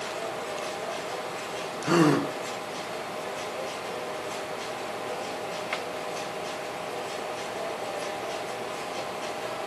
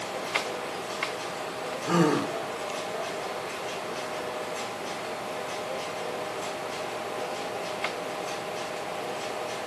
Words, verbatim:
(no speech)